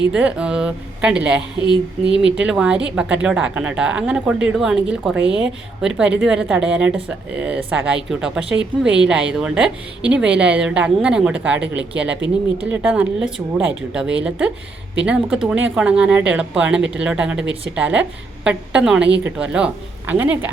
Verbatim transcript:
ഇത് കണ്ടില്ലേ, ഈ ഈ മിറ്റിൽ വാരി ബക്കറ്റിലോട്ടാക്കണം കേട്ടോ. അങ്ങനെ കൊണ്ടിടുവാണെങ്കിൽ കുറേ ഒരു പരിധി വരെ തടയാനായിട്ട് സഹായിക്കും കേട്ടോ. പക്ഷേ ഇപ്പം വെയിലായതുകൊണ്ട് ഇനി വെയിലായതുകൊണ്ട് അങ്ങനെ അങ്ങോട്ട് കാട് കിളിക്കുകയല്ല. പിന്നെ മിറ്റിലിട്ടാൽ നല്ല ചൂടായിട്ട് കേട്ടോ വെയിലത്ത്. പിന്നെ നമുക്ക് തുണിയൊക്കെ ഉണങ്ങാനായിട്ട് എളുപ്പമാണ് മിറ്റിലോട്ട് അങ്ങോട്ട് വിരിച്ചിട്ടാൽ പെട്ടെന്ന് ഉണങ്ങി കിട്ടുമല്ലോ. അങ്ങനെയൊക്കെ